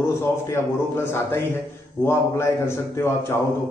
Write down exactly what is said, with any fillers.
बोरो soft या बोरो plus आता ही है, वो आप अप्लाई कर सकते हो आप चाहो तो।